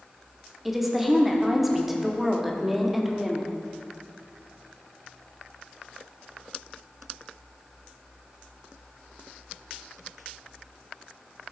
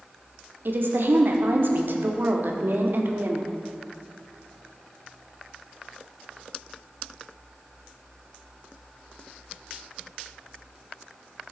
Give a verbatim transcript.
It is the hand that binds me to the world of men and women.